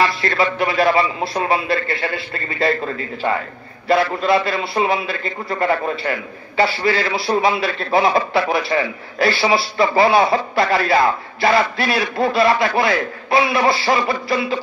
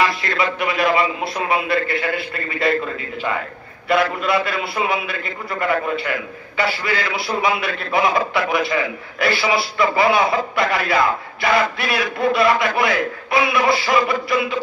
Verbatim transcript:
আশির মাধ্যমে যারা মুসলমানদেরকে সেদেশ থেকে বিদায় করে দিতে চায়, যারা গুজরাটের মুসলমানদেরকে কুচকাটা করেছেন, কাশ্মীরের মুসলমানদেরকে গণহত্যা করেছেন, এই সমস্ত গণহত্যাকারীরা যারা দিনের বুক রাতে করে পনেরো বছর পর্যন্ত